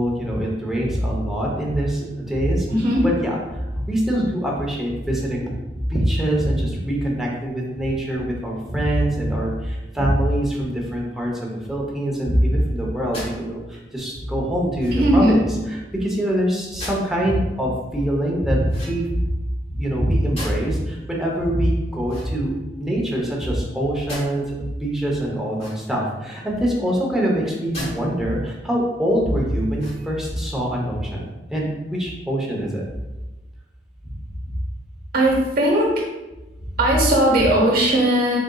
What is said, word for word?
You know, it rains a lot in these days, mm-hmm. but yeah, we still do appreciate visiting beaches and just reconnecting with nature, with our friends and our families from different parts of the Philippines and even from the world. You know, just go home to the province, because you know there's some kind of feeling that we, you know, we embrace whenever we go to nature, such as oceans, beaches, and all that stuff. And this also kind of makes me wonder, how old were you when you first saw an ocean? And which ocean is it? I think I saw the ocean